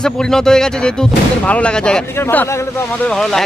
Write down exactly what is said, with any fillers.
পরিণত হয়ে গেছে, যেহেতু তোমাদের ভালো লাগা জায়গা। ভালো লাগলে তো আমাদের ভালো লাগে।